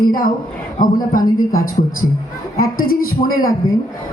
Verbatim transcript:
এরাও অবলা প্রাণীদের কাজ করছে। একটা জিনিস মনে রাখবেন,